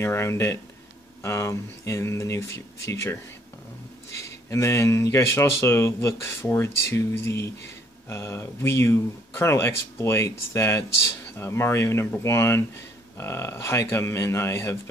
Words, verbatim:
around it um, in the new f future. Um, and then you guys should also look forward to the uh, Wii U kernel exploit that uh, Mario number one, uh, Hikem, and I have